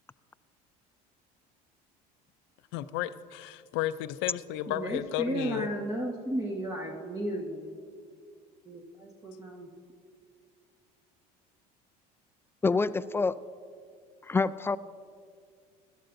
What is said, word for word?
Brent, Brent, see the savagely in Birmingham. Go to bed. Enough. She need like millions. But what the fuck? Her po-